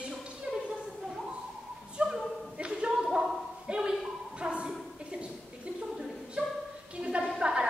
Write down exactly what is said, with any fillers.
sur qui elle exerce cette vengeance? Sur nous, étudiants en droit. Et oui, principe, exception. L'exception de l'exception qui ne s'applique pas à la